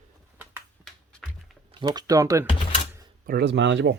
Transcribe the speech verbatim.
Looks daunting, but it is manageable.